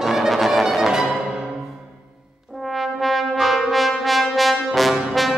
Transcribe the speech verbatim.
(no speech)